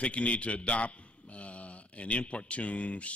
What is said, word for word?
think you need to adopt uh, an importune